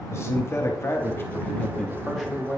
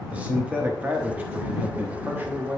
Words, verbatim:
A synthetic fabric strip had been partially wiped